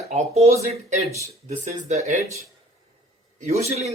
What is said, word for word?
opposite edge. This is the edge. Usually